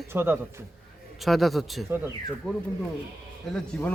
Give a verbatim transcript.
ছয় দাঁত হচ্ছে ছয় দাঁত হচ্ছে ছয় দাঁত হচ্ছে গরু কিন্তু এলে জীবন